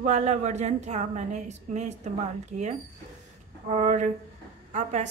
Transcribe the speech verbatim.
वाला वर्जन था मैंने इसमें इस्तेमाल किया। और आप ऐसे